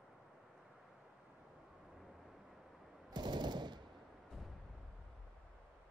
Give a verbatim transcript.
(no speech)